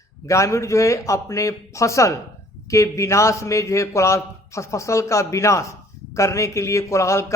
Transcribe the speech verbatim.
ग्रामीण जो है अपने फसल के विनाश में जो है कोलाहल फसल का विनाश करने के लिए कोलाहल